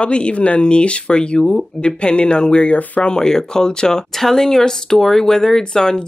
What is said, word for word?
probably even a niche for you, depending on where you're from or your culture. Telling your story, whether it's on